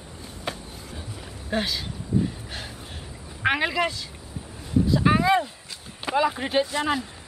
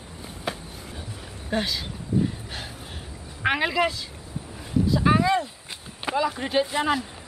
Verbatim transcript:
Guys, angel guys, seangel, kalah gede tenan.